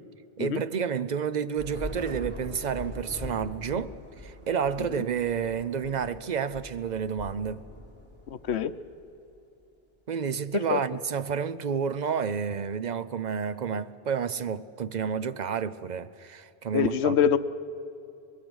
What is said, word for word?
E Mhm. praticamente uno dei due giocatori deve pensare a un personaggio e l'altro deve indovinare chi è facendo delle domande. Ok, Quindi se ti va perfetto. iniziamo a fare un turno e vediamo com'è, com'è. Poi al massimo continuiamo a giocare oppure E cambiamo ci sono delle domande.